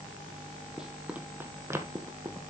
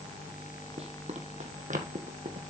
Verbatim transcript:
(no speech)